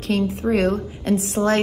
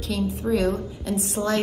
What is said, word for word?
came through and sliced